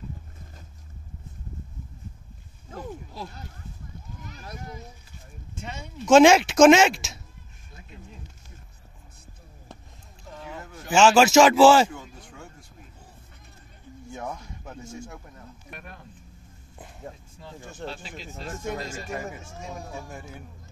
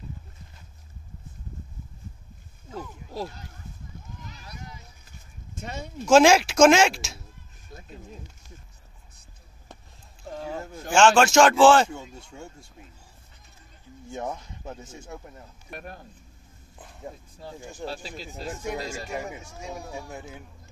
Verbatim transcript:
Connect, connect. Yeah, good shot, boy. Yeah, but this is open now. Yeah. It's not. I think it's.